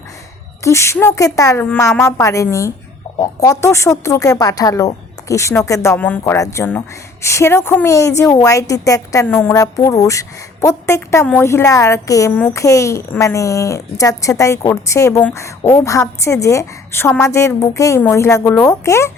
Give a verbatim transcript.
কৃষ্ণকে তার মামা পারেনি, কত শত্রুকে পাঠালো কৃষ্ণকে দমন করার জন্য। সেরকমই এই যে ওয়াইটিতে একটা নোংরা পুরুষ প্রত্যেকটা মহিলাকে মুখেই মানে যাচ্ছে তাই করছে, এবং ও ভাবছে যে সমাজের বুকে এই মহিলাগুলোকে